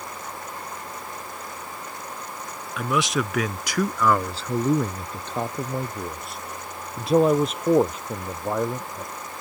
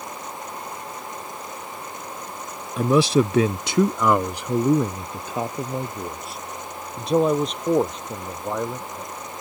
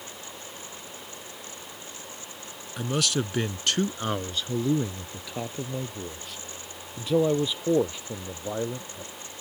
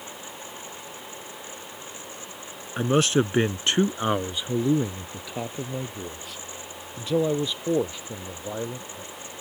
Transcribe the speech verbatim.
I must have been two hours hallooing at the top of my voice, until I was hoarse from the violent